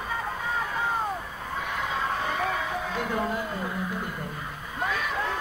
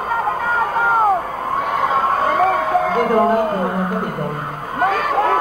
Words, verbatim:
接着呢，我们这里头。